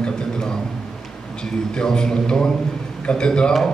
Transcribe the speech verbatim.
catedral de Teófilo Otoni, catedral